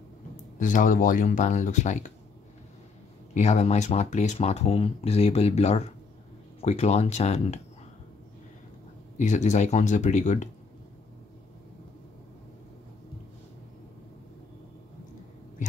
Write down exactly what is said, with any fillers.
This is how the volume panel looks like. We have M I Smart Play, Smart Home, Disable Blur, Quick Launch, and these, these icons are pretty good.